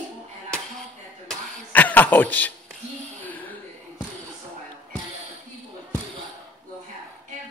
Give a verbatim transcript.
Ouch.